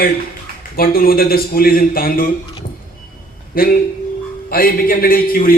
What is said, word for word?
I got to know that the school is in Tandur. Then I became a little curious.